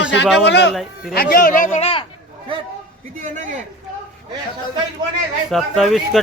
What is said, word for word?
सत्तावीस